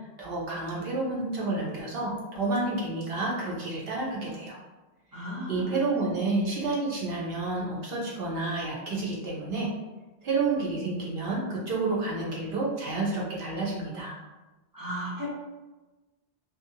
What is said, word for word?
더 강한 페로몬층을 남겨서 더 많은 개미가 그 길을 따라가게 돼요. 이 아, 페로몬은 시간이 지나면 없어지거나 약해지기 때문에 새로운 길이 생기면 그쪽으로 가는 길도 자연스럽게 달라집니다. 아,